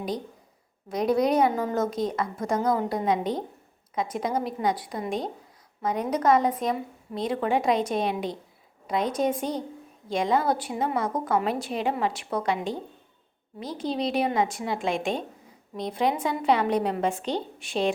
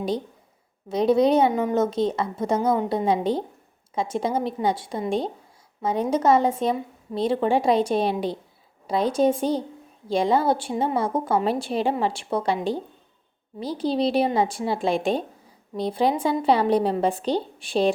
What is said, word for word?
అండి వేడివేడి అన్నంలోకి అద్భుతంగా ఉంటుందండి. ఖచ్చితంగా మీకు నచ్చుతుంది. మరెందుకు ఆలస్యం, మీరు కూడా ట్రై చేయండి. ట్రై చేసి ఎలా వచ్చిందో మాకు కామెంట్ చేయడం మర్చిపోకండి. మీకు ఈ వీడియో నచ్చినట్లయితే మీ ఫ్రెండ్స్ అండ్ ఫ్యామిలీ మెంబర్స్కి షేర్